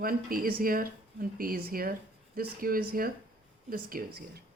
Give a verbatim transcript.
one P is here, one P is here, this Q is here, this Q is here.